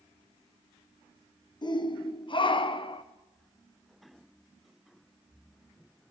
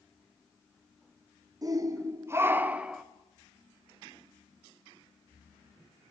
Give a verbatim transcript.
Ooh, ha!